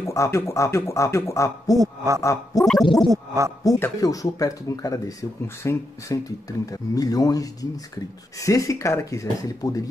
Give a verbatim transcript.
a puta que eu sou perto de um cara desse, eu com cem, cento e trinta milhões de inscritos. Se esse cara quisesse, ele poderia